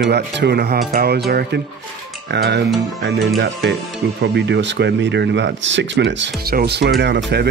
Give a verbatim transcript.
About two and a half hours, I reckon. Um, and then that bit we'll probably do a square meter in about six minutes. So we'll slow down a fair bit.